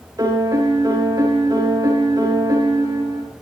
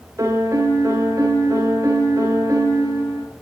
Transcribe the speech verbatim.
(no speech)